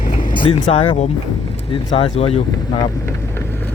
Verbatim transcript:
ดินทรายครับผมดินทรายสวยอยู่นะครับ